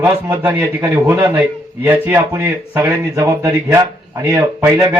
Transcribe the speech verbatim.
cross मतदान या ठिकाणी होणार नाही याची आपण सगळ्यांनी जबाबदारी घ्या आणि पहिल्या